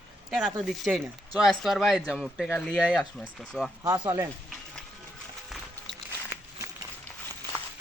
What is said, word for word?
টাকা তো দিচ্ছেই না। চ আজকে আর বাইরে যাবো, টাকা লিয়ে আসবো আজকে। চ হ্যাঁ চলেন।